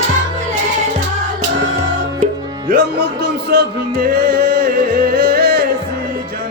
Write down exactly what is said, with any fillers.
Yom muktum sofine si jan